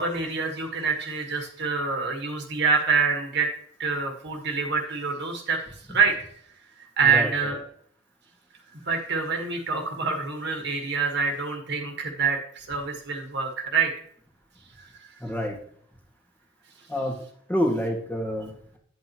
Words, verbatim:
urban areas, you can actually just uh, use the app and get uh, food delivered to your doorsteps, right? And Right, uh, right. but uh, when we talk about rural areas, I don't think that service will work, right? Right. Uh, true. Like uh,